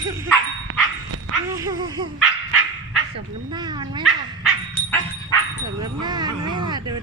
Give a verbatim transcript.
สมน้ำหน้ามันไหมล่ะสมน้ำหน้ามันไหมล่ะดู